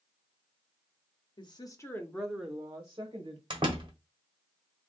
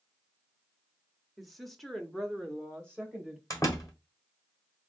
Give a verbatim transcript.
His sister and brother-in-law seconded.